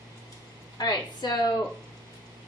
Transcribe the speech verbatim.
All right, so